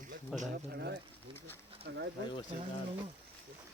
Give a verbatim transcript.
फळाय फळाय फळाय